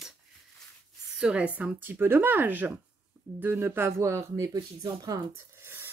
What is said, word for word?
Serait-ce un petit peu dommage de ne pas voir mes petites empreintes?